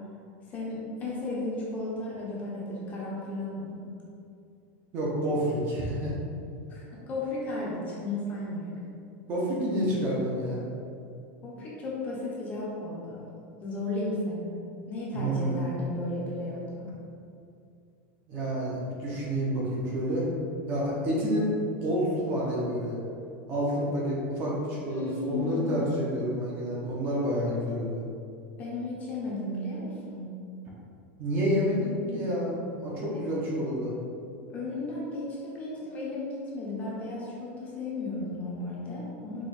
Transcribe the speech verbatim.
Senin en sevdiğin çikolata acaba nedir? Karanfil mı? Yok, gofrik. Gofrik hariç onu saymayak. Gofrik niye çıkardın ya? Gofrik çok basit bir cevap oldu. Zorlayayım seni. Neyi tercih Hmm, ederdin böyle bir reyonda? yani bir düşüneyim bakayım şöyle. Ya Eti'nin Gold'u var ya böyle. Altın paket ufak bir çikolatası. Onları tercih ediyorum ben genelde. Onlar bayağı güzel oluyor. Ben onu hiç yemedim biliyor musun? Niye yemedin ki ya? Aa, çok güzel çikolata. Önünden geçtim geçtim elim gitmedi. Ben beyaz çikolata sevmiyorum normalde. Ama